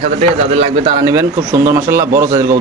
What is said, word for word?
যাদের লাগবে তারা নেবেন, খুব সুন্দর মাশাআল্লাহ বড় সাইজের।